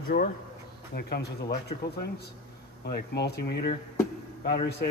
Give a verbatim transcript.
drawer when it comes with electrical things, like multimeter, battery saver.